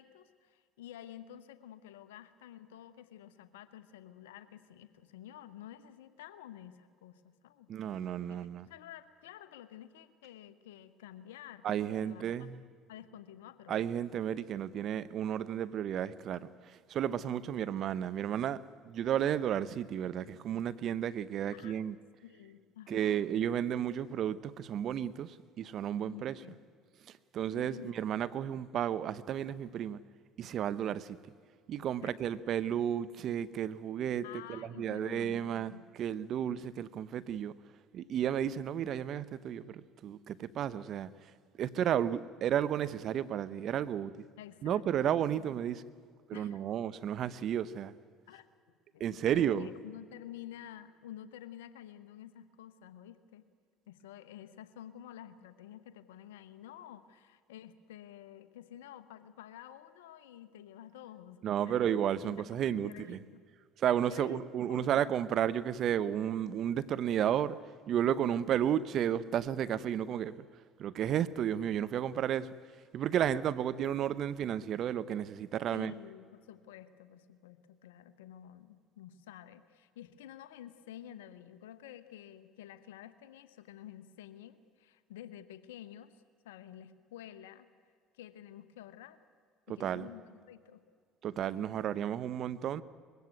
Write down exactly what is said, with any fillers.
y ahí entonces como que lo gastan en todo, que si los zapatos, el celular, que si esto. Señor, no necesitamos de esas cosas, ¿sabes? No, no, no, no. El celular, claro que lo tienes que, que, que cambiar, Hay no lo vas gente, a descontinuar, pero hay gente, Mary, que no tiene un orden de prioridades claro. Eso le pasa mucho a mi hermana. Mi hermana, yo te hablé de Dollar City, ¿verdad? Que es como una tienda que queda aquí en, sí, ajá, que ellos venden muchos productos que son bonitos y son a un buen precio. Entonces, mi hermana coge un pago, así también es mi prima, y se va al Dollar City. Y compra que el peluche, que el juguete, que las ay, diademas, que el dulce, que el confetillo. Y y ella me dice, no, mira, ya me gasté todo. Y yo, pero tú, ¿qué te pasa? O sea, esto era algo, era algo necesario para ti, era algo útil. No, pero era exacto. bonito, me dice. Pero no, eso no es así, o sea, en serio. Sí, uno termina, uno termina cayendo en esas cosas, ¿oíste? Eso, esas son como las estrategias que te ponen ahí. No, este, que si no, pa- paga uno y te llevas dos. O No, pero sea, igual son cosas inútiles. O sea, uno, se- un- uno sale a comprar, yo qué sé, un, un destornillador y vuelve con un peluche, dos tazas de café y uno como que, pero, pero ¿qué es esto? Dios mío, yo no fui a comprar eso. Y porque la gente tampoco tiene un orden financiero de lo que necesita realmente. por supuesto, por supuesto, claro que no, no sabe. Y es que no nos enseñan, David. Yo creo que, que, que la clave está en eso, que nos enseñen desde pequeños, ¿sabes? En la escuela, que tenemos que ahorrar, porque eso es un Total, hábito. total, nos ahorraríamos un montón